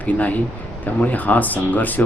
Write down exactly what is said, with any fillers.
नाही, त्यामुळे हा संघर्ष